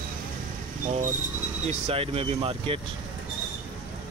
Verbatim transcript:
और इस साइड में भी मार्केट।